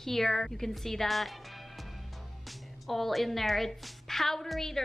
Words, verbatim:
here. You can see that all in there. It's powdery. There's